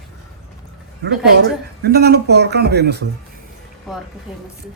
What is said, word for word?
നിന്റെ നാട്ടിൽ പോർക്കാണ് famous. Pork famous